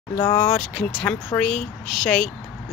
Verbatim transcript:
large contemporary shape